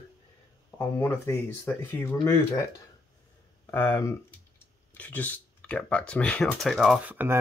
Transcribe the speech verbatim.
on one of these that if you remove it, um, to just get back to me, I'll take that off, and then